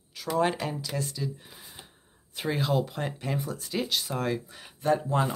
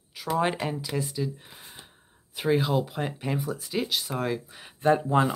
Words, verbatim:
tried and tested three-hole pamphlet stitch. So that one